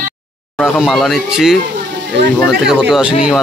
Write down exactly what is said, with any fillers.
এখন মালা নিচ্ছি, এই বনের থেকে কত আসেনি।